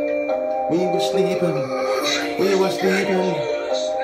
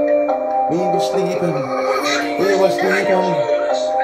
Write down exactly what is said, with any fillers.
We were sleeping, we were sleeping.